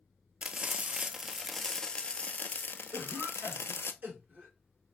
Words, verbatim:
(no speech)